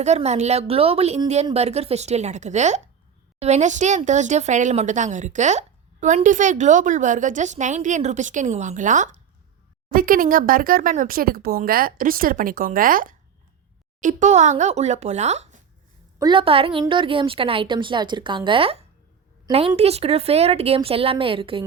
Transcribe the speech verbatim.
பர்கர்மேனில் global Indian burger festival நடக்குது. Wednesday and Thursday ஃப்ரைடேல மட்டும் தான் அங்கே இருக்குது. Twenty five global burger just ninety nine ருபீஸ்க்கே நீங்கள் வாங்கலாம். அதுக்கு நீங்கள் பர்கர்மேன் வெப்சைட்டுக்கு போங்க, ரிஜிஸ்டர் பண்ணிக்கோங்க. இப்போது வாங்க உள்ளே போகலாம். உள்ளே பாருங்கள், இன்டோர் கேம்ஸ்க்கான ஐட்டம்ஸ்லாம் வச்சுருக்காங்க. நைன்டிஸ் கிட்ட ஃபேவரட் கேம்ஸ் எல்லாமே இருக்குங்க.